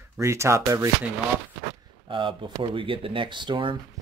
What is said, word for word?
re-top everything off uh, before we get the next storm.